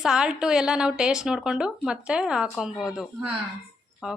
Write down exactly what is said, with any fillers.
Salt ಎಲ್ಲ ನಾವು taste ನೋಡಿಕೊಂಡು ಮತ್ತೆ ಹಾಕೊಬೋದು. ಹಾಂ